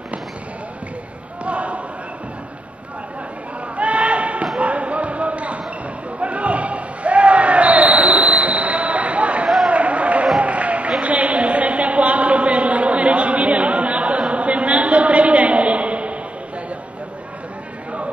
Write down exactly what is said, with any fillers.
Fernando Previdelli.